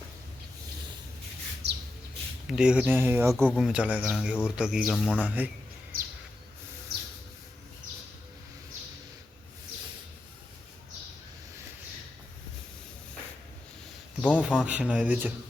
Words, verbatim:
ਦੇਖਦੇ ਹਾਂ ਇਹ ਅੱਗੋਂ ਅੱਗੋਂ ਮਚਾਲਿਆ ਕਰਾਂਗੇ, ਹੋਰ ਤਾਂ ਕੀ ਕੰਮ ਹੋਣਾ ਹੈ। ਬਹੁਤ ਫੰਕਸ਼ਨ ਹੈ ਇਹਦੇ 'ਚ।